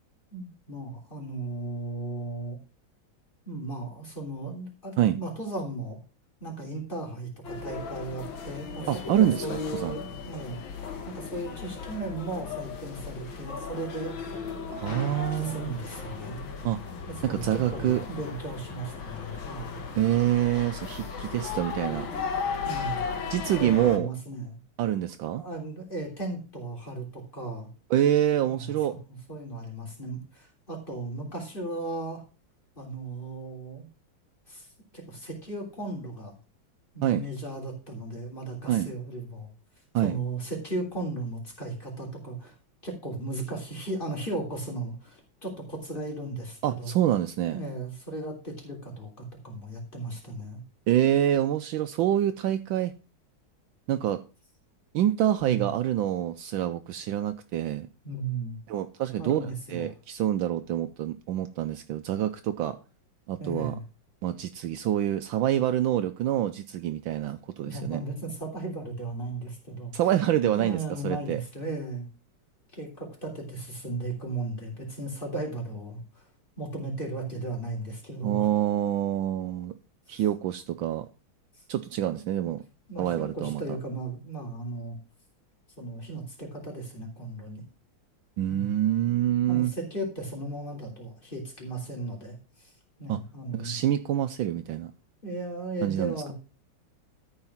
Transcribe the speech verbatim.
まあ、あのーうんまあ、その、あ、はい。まあ、登山も、なんかインターハイとか大会があって、まあ、あ、そこであるんですか、登山。そういう、ええなんかそういう知識面も採点されて、それで進むんあですよね。あ。あ、で、そなんか座れ結構学、勉強しましたね。はい。えー、そう、筆記テストみたいな。うん。実技それもありまもすね。あるんですか？あ、えーテントを張るとか、ええー、面えーそ、白。そういうのありますね。あと、昔は、あのーす結構石油コンロがはい、メジャーだったので、まだガはい、スよりも、はい。その石油コンロの使い方とか、結構難しい。火、あの火を起こすの、ちょっとコツがいるんですけあ、そど、うなんですね。えーそれができるかどうかとかもやってましたね。ええー、面白い。そういう大会。なんか、インターハイがあるのすら僕知らなくて、うん、でも確かにあるんどうやっですよ。て競うんだろうって思った、思ったんですけど、座学とか、あとは、ええまあ、実技、そういうサバイバル能力の実技みたいなことでいや、まあすよね。別にサバイバルではないんですけど、サバイバルではないんですか、うん、それって。ないですけど、ええ計画立てて進んでいくもんで、別にサバイバルを求めてるわけではないんですけあど、ー、火起こしとか、ちょっと違うんですね、でも、サまあ火起バイバルとはまた。こしというか、まあ、まあ、あの、その火のつけ方ですね、コンロに。うーうん、あのん。石油ってそのままだと火つきませんので、ね、あ、なんかあの、染み込ませるみたいなエアエ感じなんですか？では